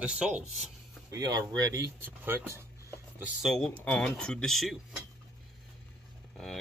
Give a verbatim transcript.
the soles. We are ready to put the sole onto the shoe.